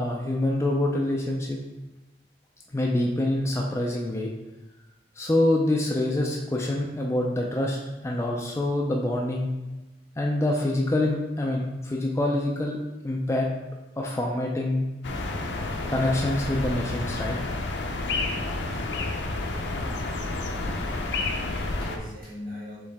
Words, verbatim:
human robot relationship may deepen in surprising way. So this raises question about the trust and also the bonding and the physical I mean physiological impact of formatting connections with the machines, right?